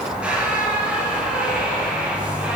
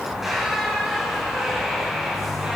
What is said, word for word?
(no speech)